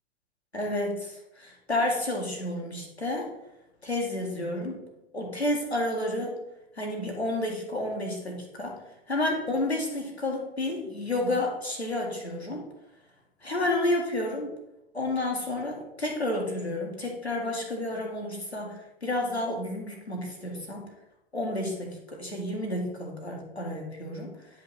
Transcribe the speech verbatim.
Evet. Ders çalışıyorum işte. Tez yazıyorum. O tez araları hani bir on dakika, on beş dakika. Hemen on beş dakikalık bir yoga şeyi açıyorum. Hemen onu yapıyorum. Ondan sonra tekrar oturuyorum. Tekrar başka bir aram olursa biraz daha uzun tutmak istiyorsam on beş dakika, şey yirmi dakikalık ara, ara yapıyorum.